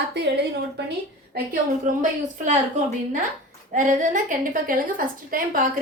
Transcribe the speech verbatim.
பார்த்து எழுதி நோட் பண்ணி வைக்க உங்களுக்கு ரொம்ப யூஸ்ஃபுல்லாக இருக்கும் அப்படின்னா வேறு எதுனா கண்டிப்பாக கேளுங்க. ஃபஸ்ட்டு டைம் பார்க்குற